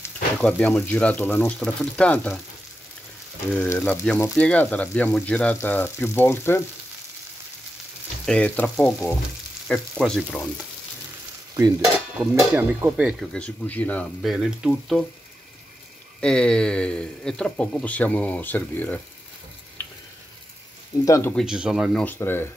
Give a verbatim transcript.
Ecco, abbiamo girato la nostra frittata, eh, l'abbiamo piegata, l'abbiamo girata più volte e tra poco è quasi pronta. Quindi mettiamo il coperchio che si cucina bene il tutto e, e tra poco possiamo servire. Intanto qui ci sono le nostre